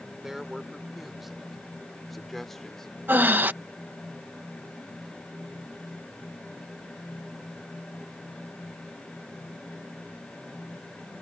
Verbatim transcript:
There were reviews, suggestions.